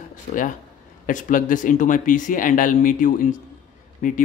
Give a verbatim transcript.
So yeah, let's plug this into my P C and I'll meet you in meet you